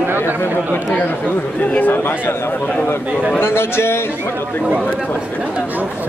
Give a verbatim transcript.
Buenas noches.